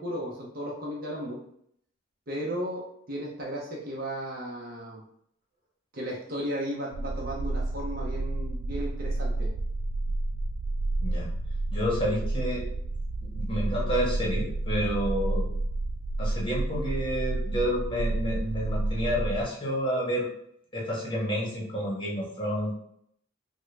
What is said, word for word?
puro, como son todos los cómics de Alan Moore, pero tiene esta gracia que va, que la historia ahí va, va tomando una forma bien, bien interesante. Ya, yo sabéis que me encanta ver series, pero hace tiempo que yo me, me, me mantenía reacio a ver estas series mainstream como Game of Thrones